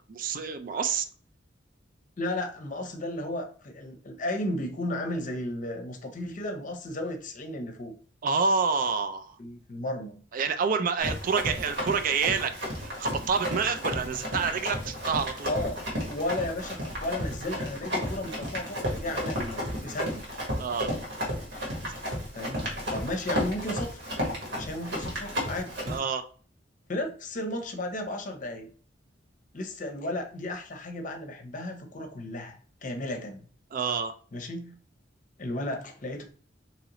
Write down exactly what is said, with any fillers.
بص، مقص. لا لا، المقص ده اللي هو ال- القايم بيكون عامل زي المستطيل كده، المقص زاويه تسعين اللي فوق اه، في في المرمى. يعني اول ما الكرة جاي... الكرة جايه لك، خبطتها بدماغك ولا نزلتها على رجلك وشطها على طول؟ اه، ولا يا باشا، ولا نزلت، انا لقيت الكوره متقطعه فوق دي عادي في ثانيه. اه فاهم؟ طب ماشي يا عم، ممكن صفر، ماشي ممكن صفر عادي. اه في نفس الماتش بعدها ب عشر دقايق لسه الولا، دي احلى حاجه بقى انا بحبها في الكوره كلها كامله. اه ماشي، الولا لقيته